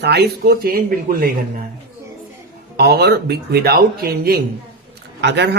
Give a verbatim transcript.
Size को change बिल्कुल नहीं करना है। और विदाउट चेंजिंग अगर हम